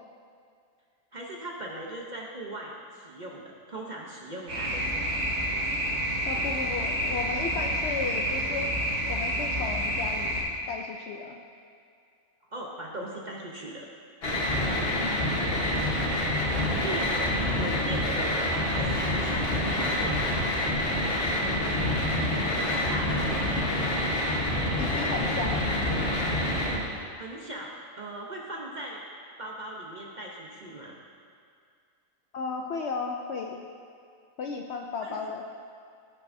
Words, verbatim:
还是它本来就是在户外使用的，通常使用它的时候。呃不不不，我们一般是就是我们是从家里带出去的。哦，把东西带出去的。很小，呃，会放在包包里面带出去吗？呃，会哦，会可以放包包的。